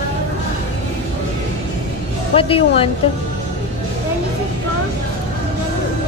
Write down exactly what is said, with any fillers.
What do you want?